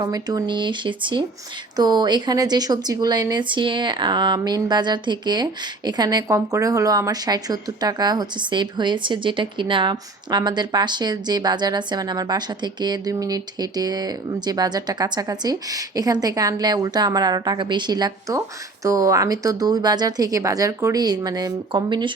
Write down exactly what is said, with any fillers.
Tomato নিয়ে এসেছি। তো এখানে যে সবজিগুলো এনেছি মেন বাজার থেকে, এখানে কম করে হলো আমার ষাট সত্তর টাকা হচ্ছে সেভ হয়েছে, যেটা কিনা আমাদের পাশে যে বাজার আছে, মানে আমার বাসা থেকে দুই মিনিট হেঁটে যে বাজারটা কাছাকাছি, এখান থেকে আনলে উল্টা আমার আরও টাকা বেশি লাগতো। তো আমি তো দুই বাজার থেকে বাজার করি, মানে কম্বিনেশন